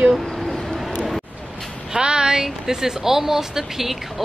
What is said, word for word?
Hi, this is almost the peak